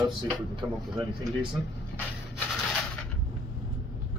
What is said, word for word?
Let's see if we can come up with anything decent.